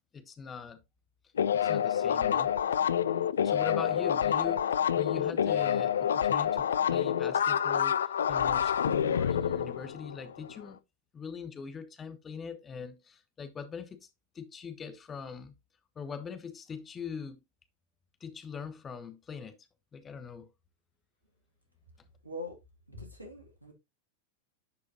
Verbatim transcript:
It's not it's not the same, you know? So what about you? Do you when you had the opportunity to play basketball in your school or in your university, like did you really enjoy your time playing it? And like what benefits did you get from or what benefits did you did you learn from playing it? Like I don't know. Well, the thing with